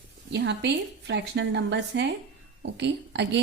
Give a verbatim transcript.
यहाँ पे fractional numbers है। Okay, again